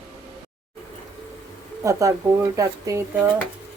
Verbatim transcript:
आता गूळ टाकते इथं.